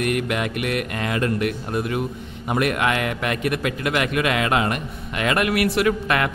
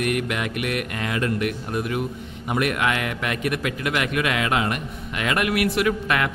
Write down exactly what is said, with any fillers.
ഈ ബാക്കിൽ ആഡ് ഉണ്ട്. അതൊരു നമ്മൾ പാക്ക് ചെയ്ത പെട്ടിയുടെ ബാക്കിൽ ഒരു ആഡാണ്. ആഡ് മീൻസ് ഒരു ടാപ്പ്